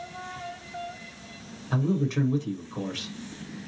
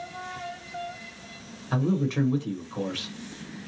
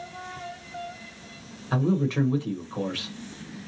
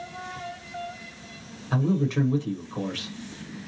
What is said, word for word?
I will return with you, of course.